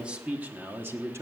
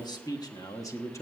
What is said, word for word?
Speech now as he returns.